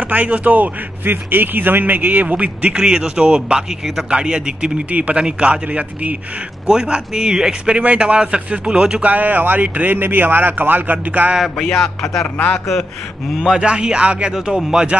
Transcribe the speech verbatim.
पता है दोस्तों सिर्फ एक ही जमीन में गई है, वो भी दिख रही है दोस्तों, बाकी की तो गाड़ियाँ दिखती भी नहीं थी, पता नहीं कहाँ चली जाती थी। कोई बात नहीं, एक्सपेरिमेंट हमारा सक्सेसफुल हो चुका है, हमारी ट्रेन ने भी हमारा कमाल कर चुका है भैया, खतरनाक, मज़ा ही आ गया दोस्तों, मज़ा।